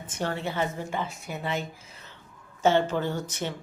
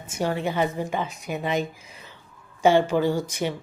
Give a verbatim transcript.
অনেকে হাজব্যান্ড আসছে নাই, তারপরে হচ্ছে